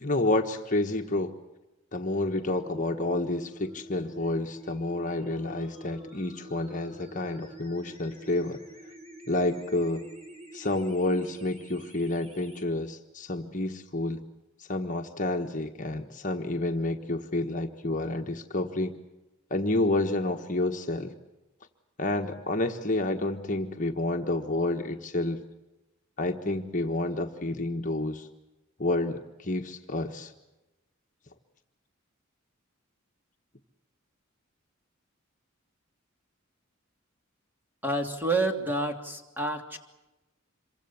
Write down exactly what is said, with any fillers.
You know what's crazy, bro? The more we talk about all these fictional worlds, the more I realize that each one has a kind of emotional flavor. Like uh, some worlds make you feel adventurous, some peaceful, some nostalgic, and some even make you feel like you are discovering a new version of yourself. And honestly, I don't think we want the world itself. I think we want the feeling those world gives us. I swear that's actually